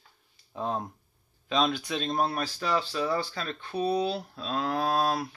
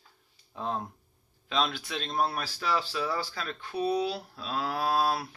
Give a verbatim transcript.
Um, found it sitting among my stuff, so that was kind of cool. Um,